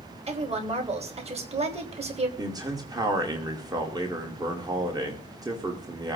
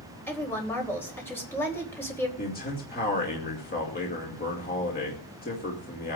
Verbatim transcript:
Everyone marvels at your splendid persevere- The intense power Amory felt later in Burn Holiday differed from the